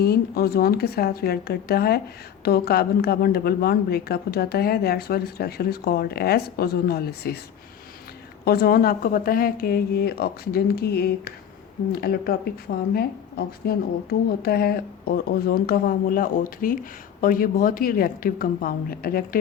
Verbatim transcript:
Ozone के साथ react करता है तो carbon carbon double bond breakup हो जाता है। That's why this reaction is called as ozonolysis. Ozone आपको पता है कि ये ऑक्सीजन की एक एलोट्रॉपिक फॉर्म है। ऑक्सीजन ओ टू होता है और ओजोन का फार्मूला ओ थ्री, और ये बहुत ही रिएक्टिव कंपाउंड है। रिएक्टिव